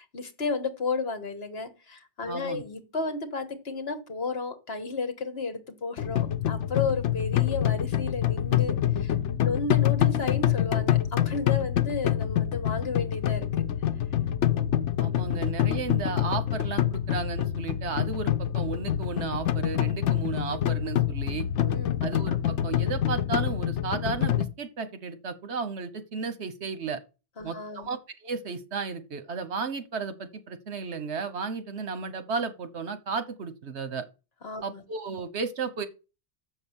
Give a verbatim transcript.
லிஸ்ட்டே வந்து போடுவாங்க இல்லங்க. ஆனா ஆமாங்க. இப்ப வந்து பார்த்துக்கிட்டீங்கன்னா, போறோம், கையில இருக்கிறத எடுத்து போடுறோம். அப்புறம் ஒரு பெரிய வரிசையில நின்னு, நொந்து நூடுல்ஸ் ஆயின்னு சொல்லுவாங்க. அப்படிதான் வந்து நம்ம வந்து வாங்க வேண்டியதா இருக்கு. ஆமாங்க. நெறைய இந்த ஆஃபர்லாம் குடுக்குறாங்கன்னு சொல்லிட்டு, அது ஒரு பக்கம் ஒன்றுக்கு ஒன்று ஆஃபரு, ரெண்டுக்கு மூணு ஆஃபர்ன்னு சொல்லி, அது ம். ஒரு பக்கம். எத பார்த்தாலும் ஒரு சாதாரண பிஸ்கட் பாக்கெட் எடுத்தா கூட அவங்கள்ட்ட சின்ன சைஸே இல்ல. ஆ. மொத்தமா பெரிய சைஸ் தான் இருக்கு. அத வாங்கிட்டு வரத பத்தி பிரச்சனை இல்லங்க. வாங்கிட்டு வந்து நம்ம டப்பால போட்டோம்னா, காத்து குடிச்சிருது அத. ஆமா. அப்போ வேஸ்ட்டா போய்